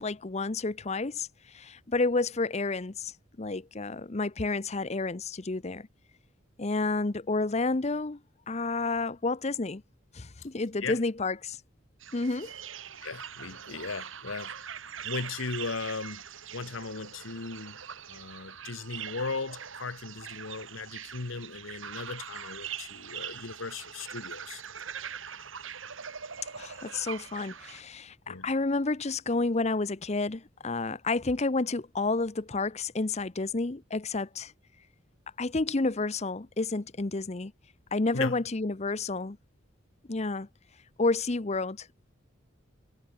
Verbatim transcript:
like once or twice, but it was for errands. Like uh, my parents had errands to do there. And Orlando, uh, Walt Disney, the Yeah, Disney parks. Hmm. yeah, we, yeah. Well, went to um, one time. I went to uh, Disney World, park in Disney World, Magic Kingdom, and then another time I went to uh, Universal Studios. That's so fun. Yeah. I remember just going when I was a kid. Uh, I think I went to all of the parks inside Disney except I think Universal isn't in Disney. I never No, went to Universal. Yeah. Or SeaWorld.